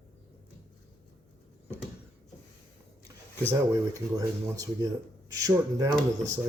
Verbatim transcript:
Because that way we can go ahead and once we get it shortened down to the size